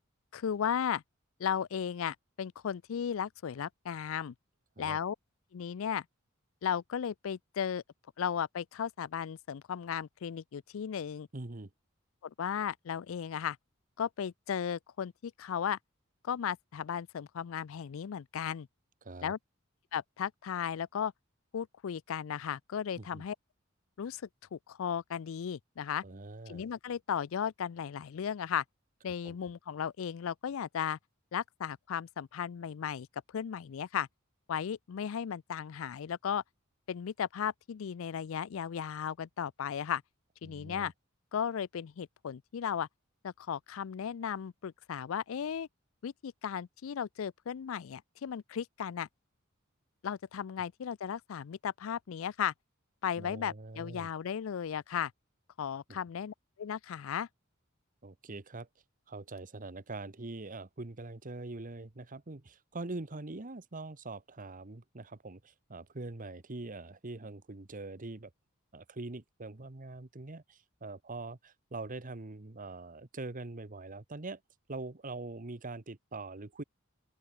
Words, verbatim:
คือว่าเราเองอะเป็นคนที่รักสวยรักงามแล้วครับทีนี้เนี่ยเราก็เลยไปเจอพเราอะไปเข้าสถาบันเสริมความงามคลินิกอยู่ที่หนึ่งอือฮึปรากฏว่าเราเองอะค่ะก็ไปเจอคนที่เขาอะก็มาสถาบันเสริมความงามแห่งนี้เหมือนกันแล้วครับแบบทักทายแล้วก็พูดคุยกันน่ะค่ะก็เลยอือฮึทำให้รู้สึกถูกคอกันดีนะคะอทีนี้ามันก็เลยต่อยอดกันหลายๆเรื่องอะค่ะ ในครับผมมุมของเราเองเราก็อยากจะรักษาความสัมพันธ์ใหม่ๆกับเพื่อนใหม่เนี้ยค่ะไว้ไม่ให้มันจางหายแล้วก็เป็นมิตรภาพที่ดีในระยะยาวๆกันต่อไปอะค่ะทีอืนี้เนี่ยมก็เลยเป็นเหตุผลที่เราอะจะขอคำแนะนำปรึกษาว่าเอ๊ะวิธีการที่เราเจอเพื่อนใหม่อะที่มันคลิกกันน่ะเราจะทำไงที่เราจะรักษามิตรภาพนี้อะค่ะไปอไว้แบบยาวาๆได้เลยอะค่ะขอคำแนะนำด้วยนะคะโอเคครับเข้าใจสถานการณ์ที่อ่าคุณกำลังเจออยู่เลยนะครับอืมก่อนอื่นขออนุญาตลองสอบถามนะครับผมอ่าเพื่อนใหม่ที่อ่าที่ทางคุณเจอที่แบบอ่าคลินิกเสริมความงามตรงเนี้ยเอ่อพอเราได้ทำอ่าเจอกันบ่อยๆแล้วตอนเนี้ยเราเรามีการติดต่อหรือคุย